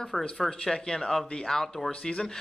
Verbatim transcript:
for his first check-in of the outdoor season.